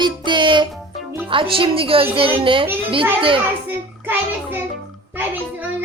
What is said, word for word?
Bitti. Bitti. Aç şimdi gözlerini. Bitti. Kaybetsin. Kaybetsin. Kaybetsin.